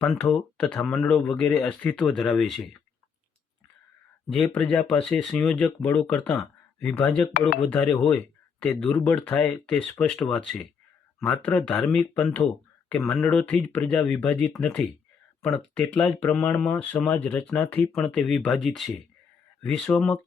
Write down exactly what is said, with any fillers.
પંથો તથા મંડળો વગેરે અસ્તિત્વ ધરાવે છે. જે પ્રજા પાસે સંયોજક બળો કરતાં વિભાજક બળો વધારે હોય તે દુર્બળ થાય તે સ્પષ્ટ વાત છે. માત્ર ધાર્મિક પંથો કે મંડળોથી જ પ્રજા વિભાજિત નથી, પણ તેટલા જ પ્રમાણમાં સમાજ રચનાથી પણ તે વિભાજિત છે. વિશ્વમાં